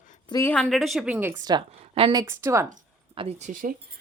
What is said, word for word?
Three hundred shipping extra. And next one అది ఇచ్చేసి